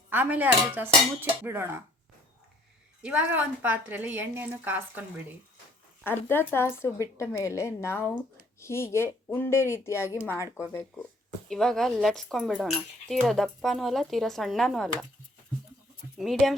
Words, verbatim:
ಆಮೇಲೆ ಅರ್ಧ ತಾಸು ಮುಚ್ಚಿಟ್ಬಿಡೋಣ. ಇವಾಗ ಒಂದು ಪಾತ್ರೆಯಲ್ಲಿ ಎಣ್ಣೆಯನ್ನು ಕಾಸ್ಕೊಂಡ್ಬಿಡಿ. ಅರ್ಧ ತಾಸು ಬಿಟ್ಟ ಮೇಲೆ ನಾವು ಹೀಗೆ ಉಂಡೆ ರೀತಿಯಾಗಿ ಮಾಡ್ಕೋಬೇಕು. ಇವಾಗ ಲಟ್ಸ್ಕೊಂಡ್ಬಿಡೋಣ. ತೀರಾ ದಪ್ಪನೂ ಅಲ್ಲ, ತೀರಾ ಸಣ್ಣನೂ ಅಲ್ಲ, ಮೀಡಿಯಮ್